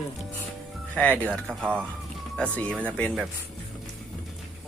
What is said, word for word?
แค่เดือดก็พอแล้วสีมันจะเป็นแบบ